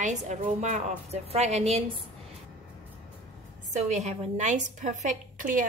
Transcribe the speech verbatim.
Nice aroma of the fried onions. So we have a nice, perfect, clear